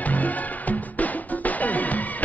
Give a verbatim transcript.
(no speech)